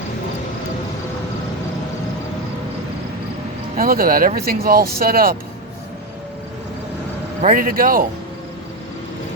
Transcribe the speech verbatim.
Now look at that, everything's all set up. Ready to go.